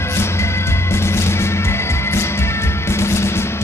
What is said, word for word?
(no speech)